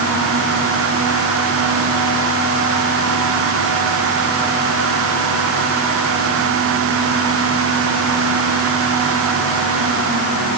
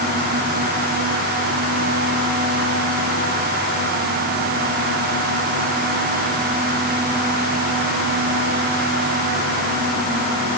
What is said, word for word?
(no speech)